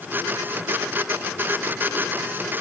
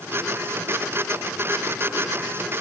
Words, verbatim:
(no speech)